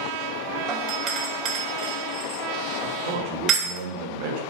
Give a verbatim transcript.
Mensch.